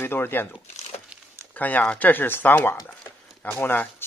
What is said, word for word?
堆都是电阻。看一下啊，这是三瓦的，然后呢